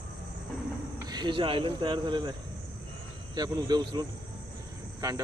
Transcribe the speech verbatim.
हे जे आयलंड तयार झालेलं आहे ते आपण उद्या उचलून कांड्या